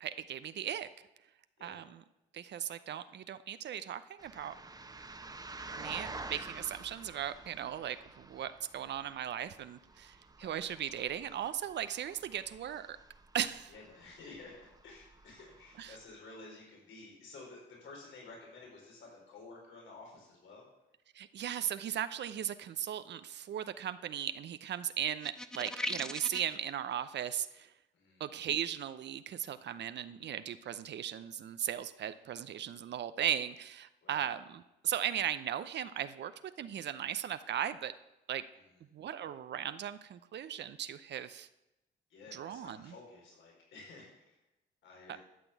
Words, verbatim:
I, it gave me the ick. Um, because like, don't, you don't need to be talking about me and making assumptions about, you know, like what's going on in my life and who I should be dating. And also like, seriously get to work. Yeah, yeah. That's as real as you can be. So the the person they recommended, was this like a coworker in the office as well? Yeah, so he's actually he's a consultant for the company and he comes in like, you know, we see him in our office Mhm. occasionally because he'll come in and, you know, do presentations and sales pe- presentations and the whole thing. Right. Um, so I mean, I know him, I've worked with him, he's a nice enough guy, but like Mhm. what a random conclusion to have Yeah, that's so drawn. bogus, like I Uh, hear